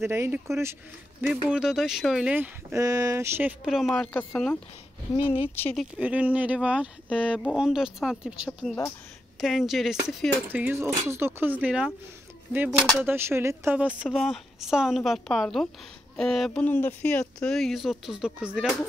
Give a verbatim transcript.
lira elli kuruş. Ve burada da şöyle e, Şef Pro markasının mini çelik ürünleri var. E, bu on dört santim çapında tenceresi, fiyatı yüz otuz dokuz lira. Ve burada da şöyle tavası var, sahanı var pardon. E, bunun da fiyatı yüz otuz dokuz lira. Bu